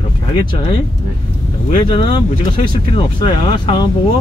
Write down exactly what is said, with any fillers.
이렇게 하겠죠. 네. 우회전은 무지가 서 있을 필요는 없어요. 상황 보고